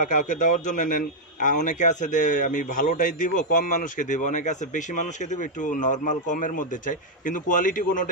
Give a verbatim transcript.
কাউকে দেওয়ার জন্য নেন, অনেকে আছে যে আমি ভালোটাই দিব, কম মানুষকে দিব, অনেকে আছে বেশি মানুষকে দিব, একটু নর্মাল কমের মধ্যে চাই, কিন্তু কোয়ালিটি কোনোটা